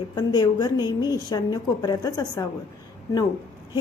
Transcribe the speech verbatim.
पण देवघर नेहमी ईशान्य कोपऱ्यातच असावं. नऊ. हे